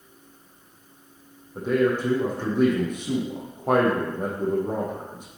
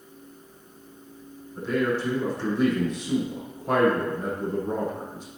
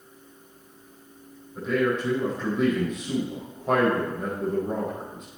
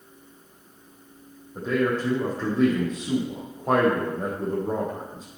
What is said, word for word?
A day or two after leaving Suwa, Huaiwu met with a robber